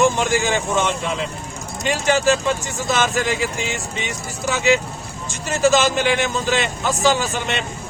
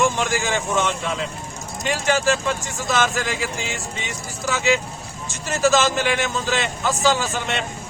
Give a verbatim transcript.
वो मर्जी करे खुराक डाले, मिल जाते पच्चीस हजार से लेके तीस बीस इस तरह के जितनी तादाद में लेने मुंदरे असल नस्ल में